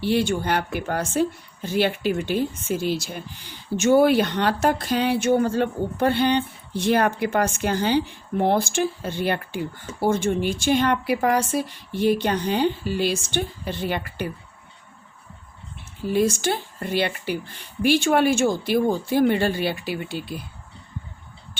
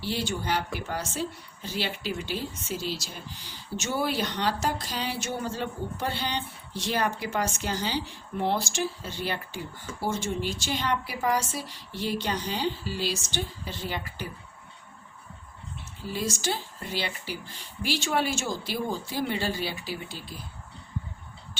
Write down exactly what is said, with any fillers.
ये जो है आपके पास रिएक्टिविटी सीरीज है। जो यहाँ तक हैं, जो मतलब ऊपर हैं, ये आपके पास क्या हैं, मोस्ट रिएक्टिव, और जो नीचे हैं आपके पास ये क्या हैं, लीस्ट रिएक्टिव, लीस्ट रिएक्टिव। बीच वाली जो होती है वो होती है मिडल रिएक्टिविटी की,